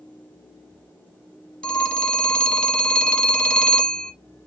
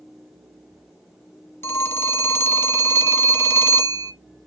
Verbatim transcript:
(no speech)